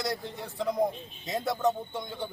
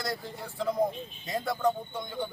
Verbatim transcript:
ఏదైతే చేస్తున్నామో కేంద్ర ప్రభుత్వం యొక్క